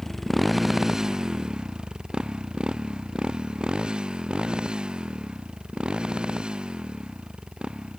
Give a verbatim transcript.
(no speech)